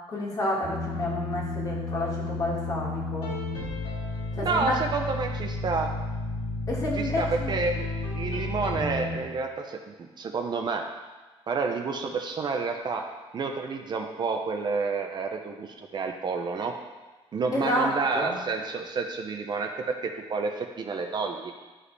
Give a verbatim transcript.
L'insalata che ci abbiamo messo dentro l'aceto balsamico. Cioè, no, se secondo me ci sta. E se ci sta perché il limone in realtà secondo me, parere di gusto personale, in realtà neutralizza un po' quel retrogusto che ha il pollo, no? Non, esatto. Ma non dà senso, senso di limone, anche perché tu poi le fettine le togli.